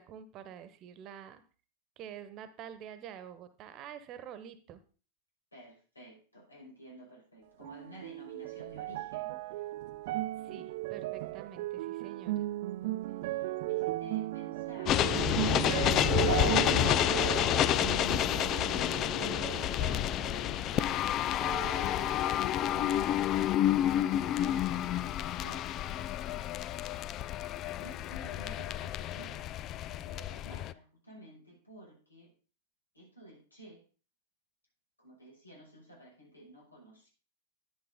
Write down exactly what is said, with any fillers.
como para decirla que es natal de allá de Bogotá. Ah, ese rolito. Perfecto, entiendo perfecto. Como de una denominación de origen. Sí, perfectamente, sí, señora. Me hiciste pensar. Justamente porque esto del che, como te decía, no se usa para gente no conocida.